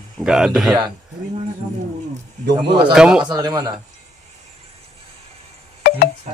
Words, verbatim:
Nggak ada. Dari mana kamu? Kamu asal, kamu asal dari mana? Hmm?